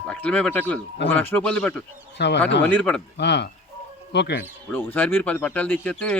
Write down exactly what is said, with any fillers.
లక్షలమే పెట్టట్లేదు, ఒక లక్ష రూపాయలు పెట్టచ్చు, కాదు వన్ ఇయర్ పడుతుంది. ఓకే అండి. ఇప్పుడు ఒకసారి మీరు పది పట్టాలు తెచ్చేస్తే